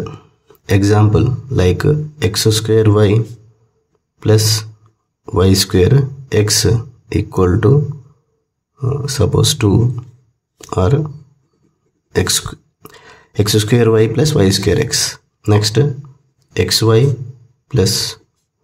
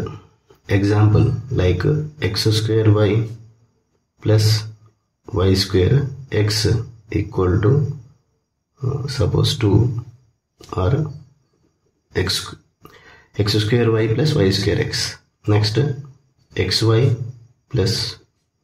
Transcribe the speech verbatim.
example like x square y plus y square x equal to uh, suppose two, or x x square y plus y square x. Next, xy plus